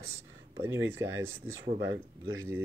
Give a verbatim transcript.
But anyways, guys, this is for about